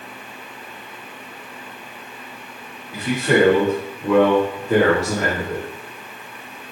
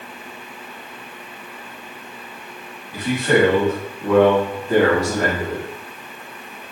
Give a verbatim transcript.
If he failed, well, there was an end of it.